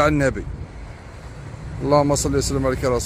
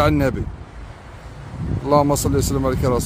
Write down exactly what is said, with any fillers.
على النبي. اللهم صل وسلم على